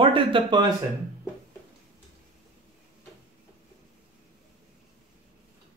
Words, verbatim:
What if the person